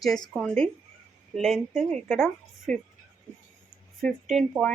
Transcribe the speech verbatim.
చేసుకోండి. లెంత్ ఇక్కడ ఫిఫ్ fifteen point